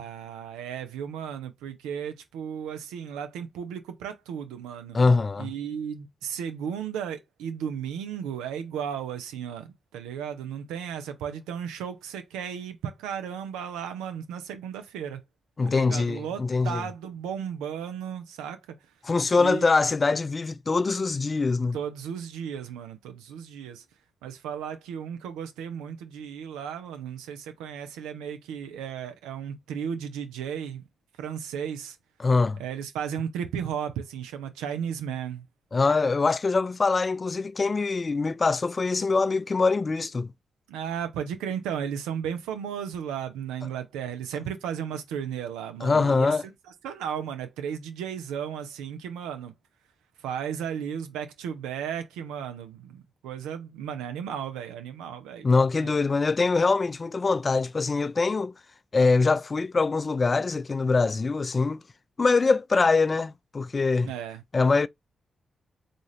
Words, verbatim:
Ah, é, viu, mano? Porque, tipo, assim, lá tem público pra tudo, mano. Aham. E segunda e domingo é igual, assim, ó, tá ligado? Não tem essa. Pode ter um show que você quer ir pra caramba lá, mano, na segunda-feira, tá ligado? Entendi, entendi. Lotado, bombando, saca? Funciona, tá, a E cidade vive todos os dias, né? todos os dias, mano, todos os dias. Mas falar que um que eu gostei muito de ir lá, mano, não sei se você conhece, ele é meio que é, é um trio de D J francês. Ah. É, eles fazem um trip hop, assim, chama Chinese Man. Ah, eu acho que eu já ouvi falar, inclusive quem me, me passou foi esse meu amigo que mora em Bristol. Ah, pode crer então, eles são bem famosos lá na Inglaterra. Eles sempre fazem umas turnê lá, mano. E é Aham. sensacional, mano. É três DJzão assim que, mano, faz ali os back-to-back, mano. Coisa, mano, é animal, velho. Animal, velho. Não, que doido, mano. Eu tenho realmente muita vontade. Tipo assim, eu tenho. É, eu já fui para alguns lugares aqui no Brasil, assim. A maioria praia, né? Porque É. é a maioria.